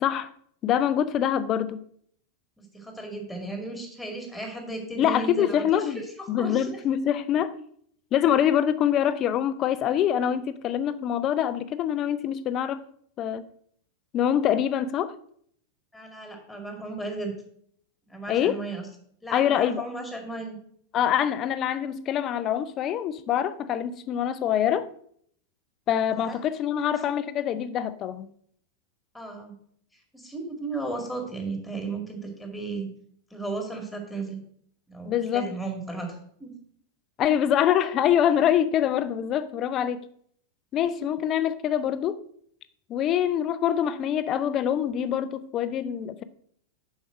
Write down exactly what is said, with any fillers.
صح، ده موجود في دهب برضه. بس دي خطر جدًا، يعني مش متهيأ ليش أي حد لأ هيبتدي أكيد مش ينزل إحنا، بالضبط مش إحنا، لازم already برضه يكون بيعرف يعوم كويس أوي، أنا وأنتِ اتكلمنا في الموضوع ده قبل كده، إن أنا وأنتِ مش بنعرف نعوم تقريبًا صح؟ لا، لا، لأ، أنا باعرف أعوم كويس جدًا، أنا باعشق إيه؟ المَيّة أصلًا، لأ أيوه أنا لأ باعرف يبقى أعوم باعشق المَيّة. آه أنا، أنا اللي عندي مشكلة مع العوم شوية، مش باعرف ما اتعلمتش من وأنا صغيرة، فما بجد؟ أعتقدش إن أنا هاعرف أعمل حاجة زي دي في دهب طبعًا. آه، بس في في غواصات يعني بيتهيأ لي ممكن تركبي الغواصة نفسها تنزل، لو مش لازم بالضبط. عوم فرهدة. أيوه بالض أنا ر أيوه أنا رأيي كده برضه، بالضبط برافو عليكِ. ماشي ممكن نعمل كده برضه، ونروح برضه محمية أبو جالوم دي برضه في وادي ال ف